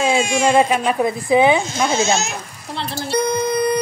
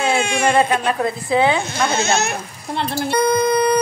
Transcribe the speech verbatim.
জুনারা কান্না করে দিছে মাহাদি গান